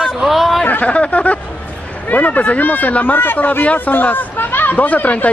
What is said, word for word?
Bueno, pues seguimos en la marcha todavía, son las doce treinta y